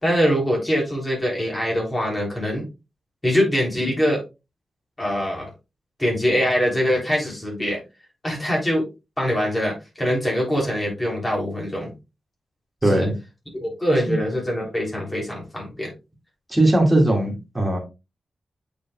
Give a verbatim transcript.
但是如果借助这个 A I 的话呢，可能你就点击一个呃，点击 A I 的这个开始识别啊，它就帮你完成了，可能整个过程也不用到五分钟。对，我个人觉得是真的非常非常方便。其实像这种呃